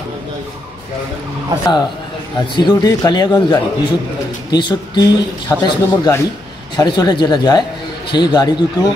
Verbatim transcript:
আচ্ছা, সিকিউরিটি কালিয়াগঞ্জ গাড়ি তেষট্টি সাতাশ নম্বর গাড়ি সাড়ে ছটায় যেটা যায় সেই গাড়ি দুটো